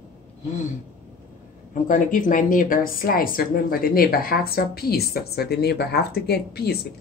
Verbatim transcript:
Mm. I'm going to give my neighbor a slice. Remember, the neighbor asks for peace, so the neighbor have to get peace.